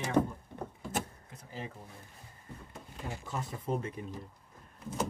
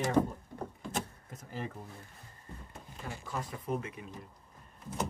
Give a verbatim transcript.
air. Get some air going on. Kind of claustrophobic in here.